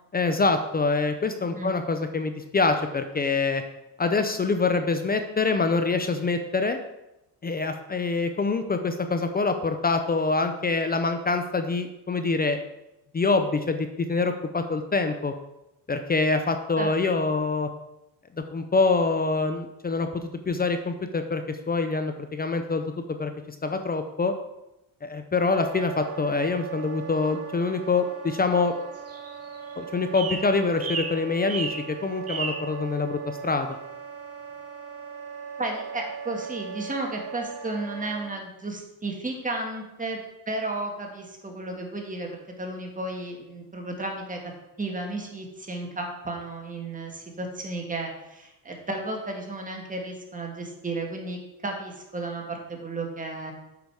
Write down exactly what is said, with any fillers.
Esatto, e questa è un po' Mh. una cosa che mi dispiace perché adesso lui vorrebbe smettere, ma non riesce a smettere e a f e comunque questa cosa qua l'ha portato anche la mancanza di, come dire, di hobby, cioè di di tenere occupato il tempo, perché ha fatto Certo. io eh, dopo un po', n cioè non ho potuto più usare il computer perché i suoi gli hanno praticamente tolto tutto perché ci stava troppo, eh, eh, però alla fine ha fatto eh, io mi son dovuto cioè l'unico diciamo cioè l'unico hobby che avevo era uscire con i miei amici che comunque m'hanno portato nella brutta strada. Beh, ecco sì, diciamo che questo non è una giustificante, però capisco quello che vuoi dire, perché taluni poi, mhmm, proprio tramite cattive amicizie incappano in situazioni che, ehm, talvolta diciamo neanche riescono a gestire, quindi capisco da una parte quello che